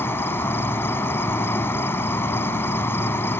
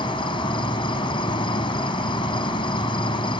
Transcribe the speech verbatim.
(no speech)